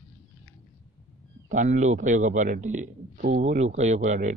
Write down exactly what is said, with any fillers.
పండ్లు ఉపయోగపడేటి పువ్వులు ఉపయోగపడేటి